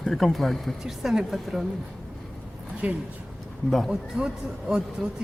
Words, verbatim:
І комплекти. Ті ж самі патрони. Челюсть. Да. Отут, отут